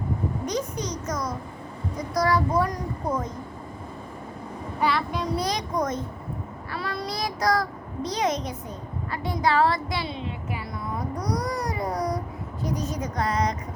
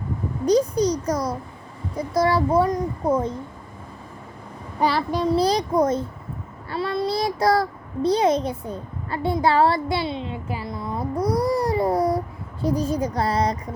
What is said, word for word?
দিছি তো তো তোরা বোন কই আর আপনার মেয়ে কই? আমার মেয়ে তো বিয়ে হয়ে গেছে, আপনি দাওয়াত দেন কেন? দূর শুধু শুধু